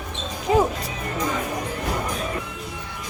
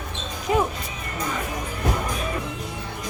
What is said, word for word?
오.